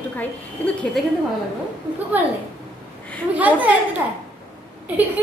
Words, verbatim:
একটু খাই, কিন্তু খেতে খেতে ভালো লাগলো, খুব ভালো লাগে। তুমি খাও তো?